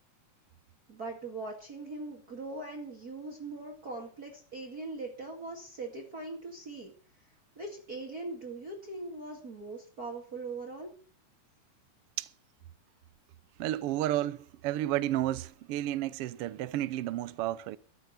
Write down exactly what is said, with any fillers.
But watching him grow and use more complex alien later was satisfying to see. Which alien do you think was most powerful overall? Well, overall, everybody knows Alien X is the, definitely the most powerful.